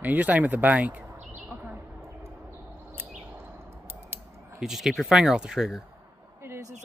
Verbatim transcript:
And you just aim at the bank. Okay. You just keep your finger off the trigger.